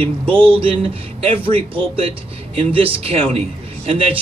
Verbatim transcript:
embolden every pulpit in this county, and that